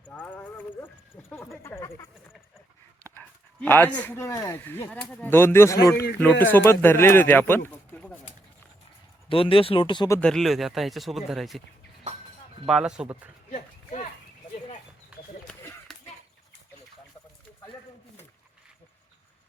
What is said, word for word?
आज दोन दिवस लोट लोटू सोबत धरलेले होते आपण दोन दिवस लोटू सोबत धरलेले होते आता ह्याच्या सोबत धरायचे बाला सोबत.